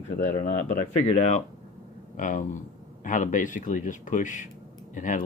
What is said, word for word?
for that or not, but I figured out um, how to basically just push. It had